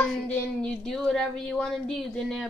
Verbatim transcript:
And then you do whatever you want to do. Then they'll